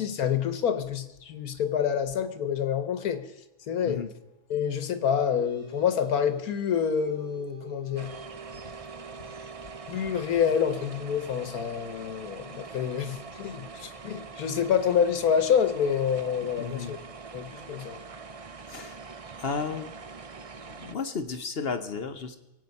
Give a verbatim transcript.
c'est avec le choix, parce que si tu ne serais pas allé à la salle, tu ne l'aurais jamais rencontré. C'est vrai. Mmh. Et je sais pas, euh, pour moi, ça paraît plus, euh, comment dire, plus réel, entre guillemets. Enfin, ça... Après, je sais pas ton avis sur la chose, mais euh, voilà, bien sûr. Euh, moi, c'est difficile à dire. Je,